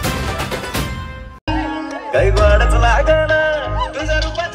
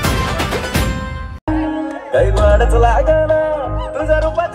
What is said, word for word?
कैवाडच लागना तुझा रूपात